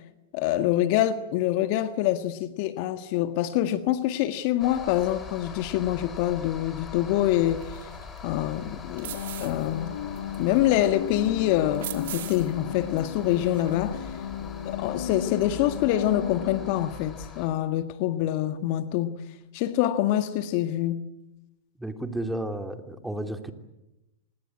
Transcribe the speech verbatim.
euh, le regard, le regard que la société a sur... Parce que je pense que chez, chez moi, par exemple, quand je dis chez moi, je parle de- du Togo et euh, euh, même les, les pays euh, à côté, en fait, la sous-région là-bas, euh, c'est, c'est des choses que les gens ne comprennent pas, en fait, euh, le trouble euh, mentaux. Chez toi, comment est-ce que c'est vu? Ben écoute, déjà, on va dire que